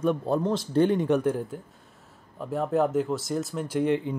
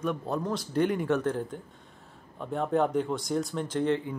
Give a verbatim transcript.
मतलब almost daily निकलते रहते। अब यहाँ पे आप देखो सेल्समैन चाहिए